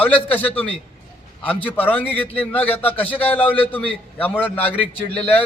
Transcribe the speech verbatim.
लावलेच कसे तुम्ही? आमची परवानगी घेतली न घेता कसे काय लावले तुम्ही? यामुळे नागरिक चिडलेले आहेत.